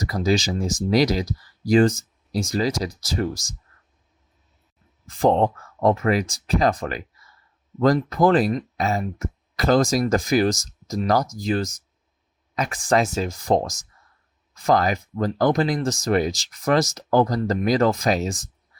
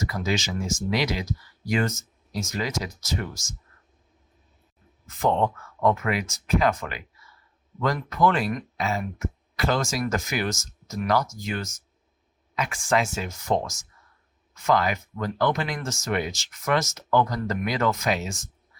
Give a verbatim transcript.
the condition is needed, use insulated tools. four. Operate carefully. When pulling and closing the fuse, do not use excessive force. five. When opening the switch, first open the middle phase